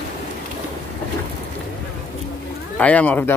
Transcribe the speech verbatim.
Ayan mga